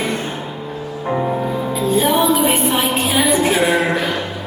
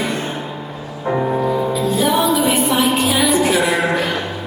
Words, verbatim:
longer if I can.